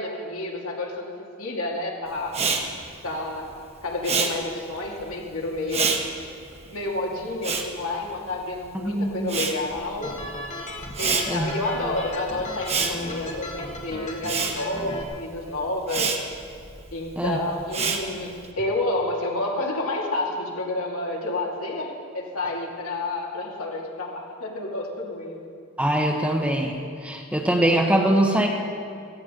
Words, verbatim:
Pinheiros, agora Santa Cecília, né, tá, tá cada vez mais edições também, que virou meio, meio modinha assim, lá, então tá abrindo muita coisa legal. E ah, eu adoro, eu adoro sair com meninas novas. Então, ah. eu amo, assim, a coisa que eu mais faço de programa de lazer é sair pra, pra restaurante pra lá. Eu gosto muito. Ah, eu também. Eu também acabo não saindo